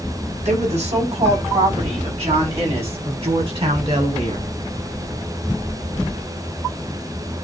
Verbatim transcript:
They were the so-called property of John Ennis of Georgetown, Delaware.